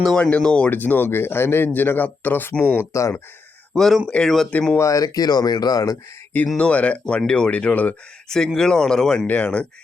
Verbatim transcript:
ഒന്ന് വണ്ടി ഒന്ന് ഓടിച്ച് നോക്ക്. അതിൻ്റെ എഞ്ചിനൊക്കെ അത്ര സ്മൂത്താണ്. വെറും എഴുപത്തി മൂവായിരം കിലോമീറ്ററാണ് ഇന്ന് വരെ വണ്ടി ഓടിയിട്ടുള്ളത്. സിംഗിൾ ഓണർ വണ്ടിയാണ്.